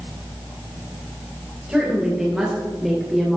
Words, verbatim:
Certainly they must make the